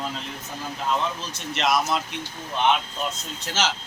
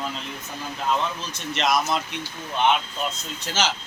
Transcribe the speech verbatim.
আলাইহি ওয়াসাল্লামকে আবার বলছেন যে আমার কিন্তু আর তর্স হচ্ছে না,